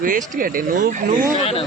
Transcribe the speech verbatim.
waste గట్టి నువ్వు నువ్వు